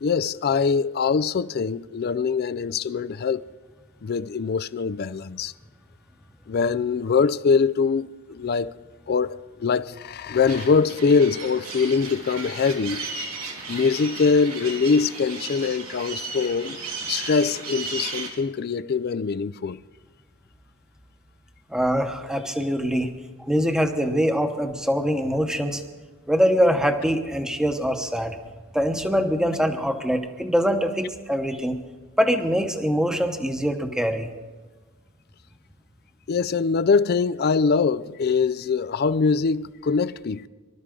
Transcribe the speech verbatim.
Yes, I also think learning an instrument help with emotional balance. When words fail to like or like when words fails or feeling become heavy, music can release tension and transform stress into something creative and meaningful. Uh, absolutely. Music has the way of absorbing emotions, whether you are happy, anxious, or sad. The instrument becomes an outlet. It doesn't fix everything, but it makes emotions easier to carry. Yes, another thing I love is uh, how music connect people.